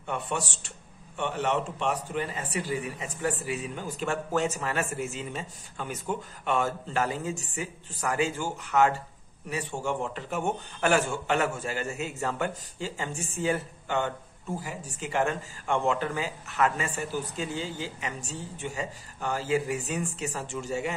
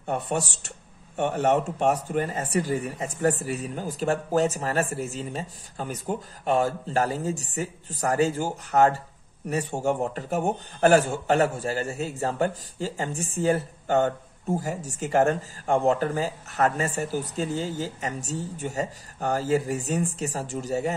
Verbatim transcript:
First allow to pass through an acid resin, H plus resin में, उसके बाद OH minus resin में हम इसको uh, डालेंगे, जिससे जो सारे जो हार्डनेस होगा वाटर का वो अलग हो अलग हो जाएगा। जैसे एग्जांपल ये M G C L two है, जिसके कारण वाटर में हार्डनेस है, तो उसके लिए ये एम जी जो है uh, ये रेजिन्स के साथ जुड़ जाएगा।